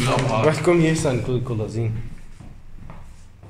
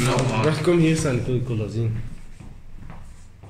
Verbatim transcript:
Agora comienza el colozinho.